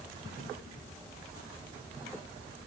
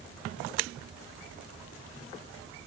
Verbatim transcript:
(no speech)